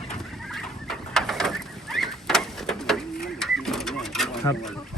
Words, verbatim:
ครับ